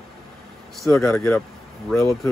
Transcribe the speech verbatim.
Still got to get up relatively